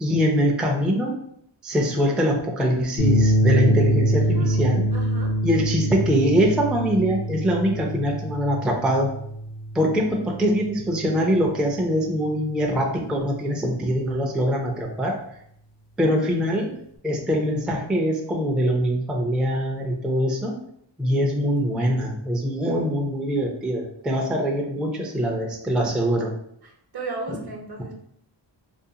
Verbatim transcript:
y en el camino se suelta el apocalipsis de la inteligencia artificial. Ajá. Y el chiste que esa familia es la única al final que no han atrapado. ¿Por qué? Pues porque es bien disfuncional y lo que hacen es muy errático, no tiene sentido y no los logran atrapar. Pero al final este, el mensaje es como de la unión familiar y todo eso. Y es muy buena, es muy, muy, muy divertida. Te vas a reír mucho si la ves, te lo aseguro. Te voy a buscar entonces.